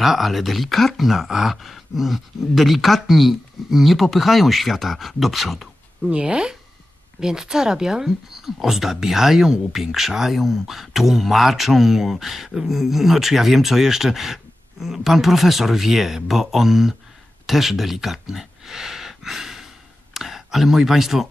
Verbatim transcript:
ale delikatna, a delikatni nie popychają świata do przodu. Nie? Więc co robią? Ozdabiają, upiększają, tłumaczą. No, czy ja wiem, co jeszcze? Pan profesor wie, bo on też delikatny. Ale moi państwo,